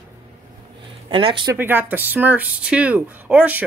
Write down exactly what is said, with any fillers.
And next up we got the Smurfs two, Orchard.